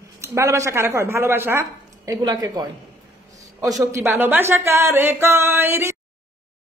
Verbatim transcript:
ভালোবাসা কারে কয়? ভালোবাসা এগুলাকে কয়। ও সখী ভালোবাসা কারে কয়?